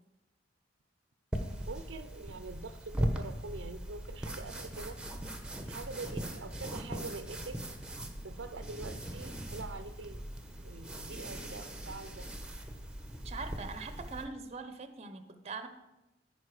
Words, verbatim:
ممكن يعني الضغط يكون تراكمي، يعني ممكن حد قبل كده حاجه ضايقتك او سمع حاجه ضايقتك وفجاه دلوقتي طلع عليك الضيقه دي او الزعل ده. مش عارفه، انا حتى كمان الاسبوع اللي فات يعني كنت قاعده